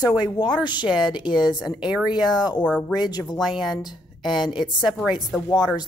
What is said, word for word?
So a watershed is an area or a ridge of land, and it separates the waters